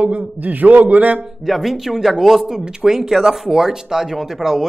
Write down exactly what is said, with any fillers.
de jogo, né? Dia vinte e um de agosto, Bitcoin queda forte, tá? De ontem para hoje.